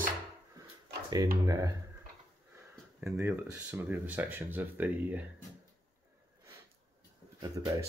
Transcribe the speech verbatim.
in uh, in the other some of the other sections of the uh, of the base.